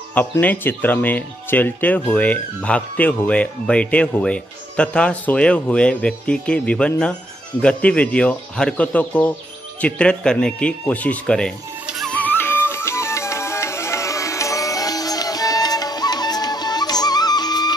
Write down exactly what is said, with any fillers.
अपने चित्र में चलते हुए, भागते हुए, बैठे हुए तथा सोए हुए व्यक्ति की विभिन्न गतिविधियों, हरकतों को चित्रित करने की कोशिश करें।